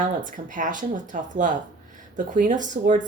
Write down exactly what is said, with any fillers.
balance compassion with tough love. The Queen of Swords